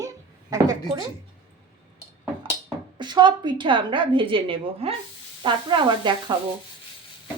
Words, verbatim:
এক এক করে সব পিঠা আমরা ভেজে নেব। হ্যাঁ, তারপরে আবার দেখাবো।